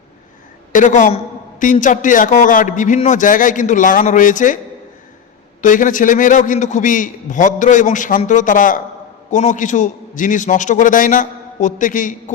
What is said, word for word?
এরকম তিন চারটি অ্যাকোয়াগার্ড বিভিন্ন জায়গায় কিন্তু লাগানো রয়েছে। তো এখানে ছেলেমেয়েরাও কিন্তু খুবই ভদ্র এবং শান্ত, তারা কোনো কিছু জিনিস নষ্ট করে দেয় না, প্রত্যেকেই